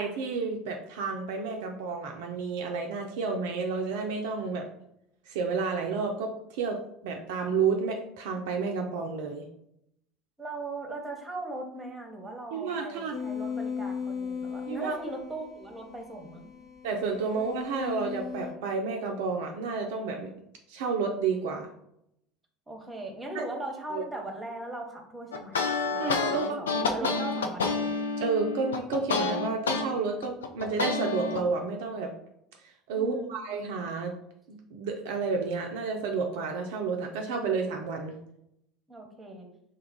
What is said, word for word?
ที่แบบทางไปแม่กำปองอ่ะมันมีอะไรน่าเที่ยวไหมเราจะได้ไม่ต้องแบบเสียเวลาหลายรอบก็เที่ยวแบบตามรูทแม่ทางไปแม่กำปองเลยเราเราจะเช่ารถไหมอ่ะหรือว่าเราพี่ว่าไปถ้าใช้รถบริการเขาเองแบบว่าพี่ว่าน่าจะมีรถตู้หรือว่ารถไปส่งมั้งแต่ส่วนตัวมองว่าถ้าเราจะแบบไปแม่กำปองอ่ะน่าจะต้องแบบเช่ารถดีกว่าโอเคงั้นถือว่าเราเช่าตั้งแต่วันแรกแล้วเราขับทั่วเชียงใหม่แล้วเราเช่าสามวันเออก็ก็คิดเหมือนกันว่าถ้าเช่ารถก็มันจะได้สะดวกเราอ่ะไม่ต้องแบบเออวุ่นวายหาอะไรแบบนี้น่าจะสะดวกกว่าถ้าเช่ารถอ่ะก็เช่าไปเลยสามวันโอเค